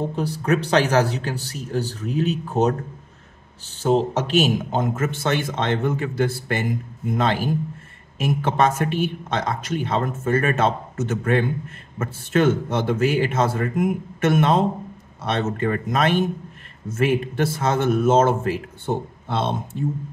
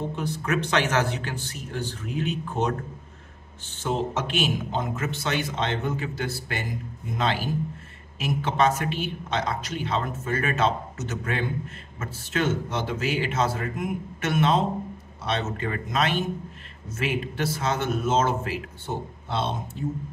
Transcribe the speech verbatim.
focus. Grip size, as you can see, is really good. So again, on grip size, I will give this pen nine. Ink capacity, I actually haven't filled it up to the brim, but still uh, the way it has written till now, I would give it nine. Weight, this has a lot of weight, so um, you